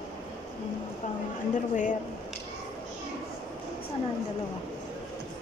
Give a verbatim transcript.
Yan, pang underwear. Sana ang dalawa?